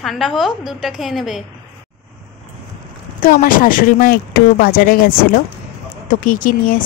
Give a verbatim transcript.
ঠান্ডা হোক দুধটা খেয়ে নেবে। তো আমার শাশুড়ি মা একটু বাজারে গেছিলো, তো কী কী নিয়ে